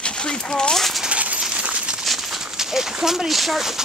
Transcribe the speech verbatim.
free fall. It, somebody start